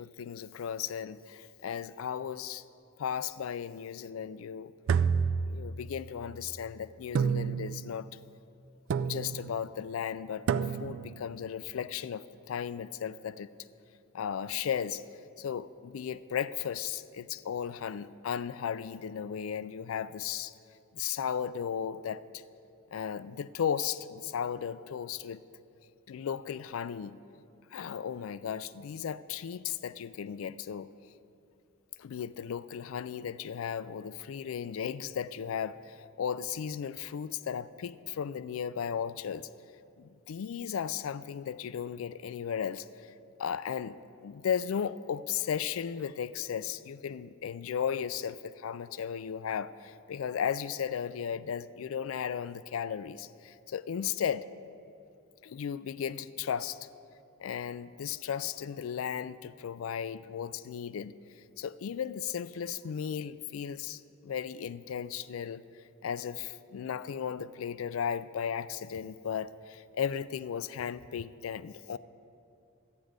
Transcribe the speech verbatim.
things across. And as hours pass by in New Zealand, you you begin to understand that New Zealand is not just about the land, but food becomes a reflection of the time itself that it uh, shares. So, be it breakfast, it's all hun- unhurried in a way, and you have this the sourdough that uh, the toast, the sourdough toast with local honey. Ah, oh my gosh, these are treats that you can get. So, be it the local honey that you have, or the free range eggs that you have, or the seasonal fruits that are picked from the nearby orchards. These are something that you don't get anywhere else. Uh, and there's no obsession with excess. You can enjoy yourself with how much ever you have, because as you said earlier, it does you don't add on the calories. So instead, you begin to trust, and this trust in the land to provide what's needed. So even the simplest meal feels very intentional, as if nothing on the plate arrived by accident, but everything was handpicked and